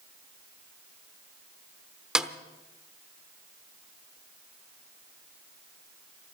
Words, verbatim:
(no speech)